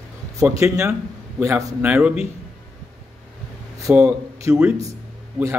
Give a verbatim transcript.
For Kenya, we have Nairobi. For Kuwait, we have